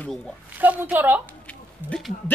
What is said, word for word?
Lungwa. Kamutoro?